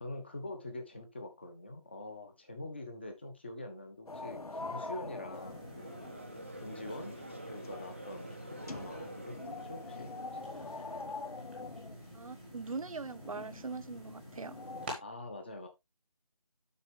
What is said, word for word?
저는 그거 되게 재밌게 봤거든요. 어 제목이 근데 좀 기억이 안 나는데 혹시 김수현이랑 금지원 여기서 나왔던 아 눈의 여행 말씀하시는 것 같아요. 아 맞아요.